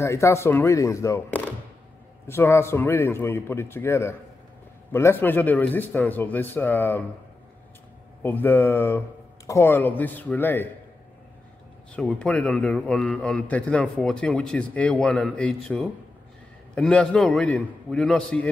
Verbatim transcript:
It has some readings though. This one has some readings when you put it together. But let's measure the resistance of this, um, of the coil of this relay. So we put it on the on, on thirteen and fourteen, which is A one and A two. And there's no reading. We do not see any